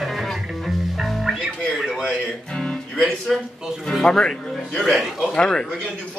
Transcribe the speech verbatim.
Get carried away here. You ready, sir? I'm ready. You're ready. Okay. I'm ready. We're gonna do